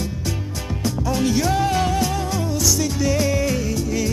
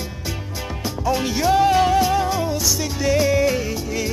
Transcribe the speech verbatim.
on your sick day.